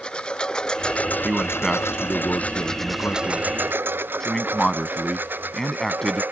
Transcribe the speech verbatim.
He went back to the workplace in the country, drank moderately, and acted